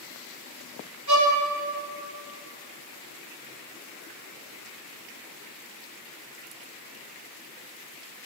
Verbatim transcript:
(no speech)